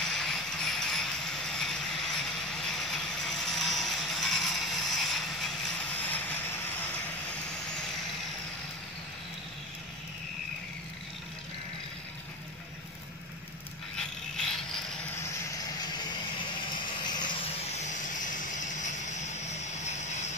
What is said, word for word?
(no speech)